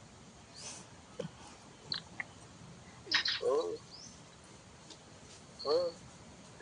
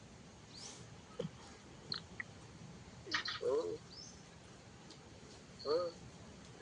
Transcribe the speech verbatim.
Oh. Oh.